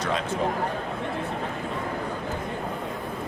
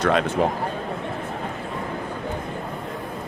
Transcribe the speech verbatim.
drive as well.